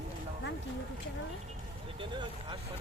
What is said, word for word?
নাম কি YouTube channel?